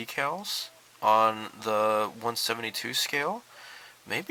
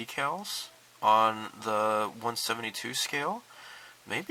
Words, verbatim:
decals on the one seventy-two scale. Maybe